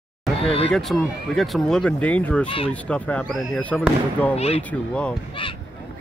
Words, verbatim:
Okay, we get some we get some living dangerously stuff happening here. Some of these are going way too low.